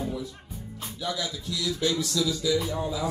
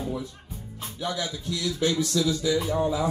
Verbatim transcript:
Boys. Y'all got the kids, babysitters there. Y'all out.